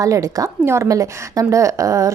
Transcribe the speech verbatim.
പാലെടുക്കാം. Normal നമ്മുടെ